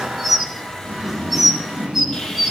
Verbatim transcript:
(no speech)